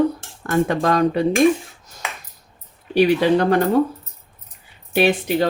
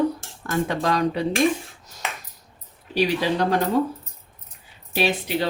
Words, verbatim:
అంత బాగుంటుంది. ఈ విధంగా మనము టేస్టీగా